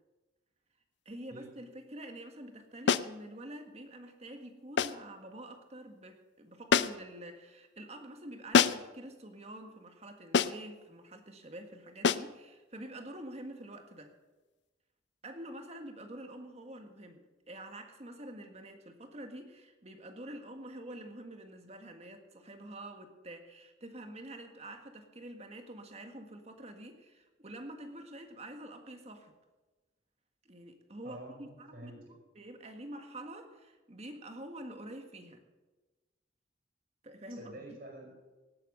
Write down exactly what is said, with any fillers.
هي بس الفكرة ان هي مثلا بتختلف ان الولد بيبقى محتاج يكون مع باباه اكتر بحكم ان الاب مثلا بيبقى عارف تفكير الصبيان في مرحلة النشء في مرحلة الشباب في الحاجات دي، فبيبقى دوره مهم في الوقت ده. قبله مثلا بيبقى دور الام هو المهم، على عكس مثلا البنات في الفترة دي بيبقى دور الام هو اللي مهم بالنسبة لها، ان هي تصاحبها وتفهم منها، ان تبقى عارفة تفكير البنات ومشاعرهم في الفترة دي، ولما تكبر شوية تبقى عايزة الاب يصاحب. يعني هو كل اه فرد فهمت. منهم بيبقى ليه مرحلة بيبقى هو اللي قريب فيها. فاهم تصدقي قصدي؟ فعلا